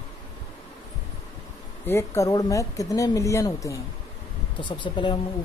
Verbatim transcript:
एक करोड़ में कितने मिलियन होते हैं? तो सबसे पहले हम